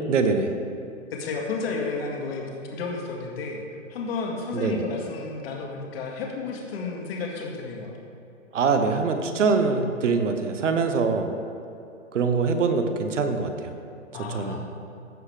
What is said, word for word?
네네네. 제가 혼자 여행하는 거에 좀 두려움이 있었는데 한번 선생님 네. 말씀 나눠보니까 해보고 싶은 생각이 좀 드네요. 아 네. 한번 추천드리는 것 같아요. 살면서 그런 거 해 보는 것도 괜찮은 것 같아요, 저처럼. 아.